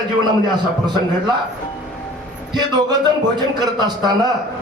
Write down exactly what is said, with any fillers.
जीवनामध्ये असा प्रसंग घडला. हे दोघं जण भोजन करत असताना